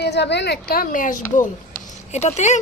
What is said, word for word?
পেয়ে যাবেন একটা ম্যাশ বোল। এটাতে